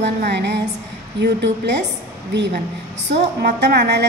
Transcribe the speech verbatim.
one minus u two plus v one. So మొత్తం అనాలి